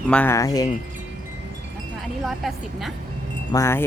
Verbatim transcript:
มหาเฮงราคาอันนี้ร้อยแปดสิบนะมหาเฮง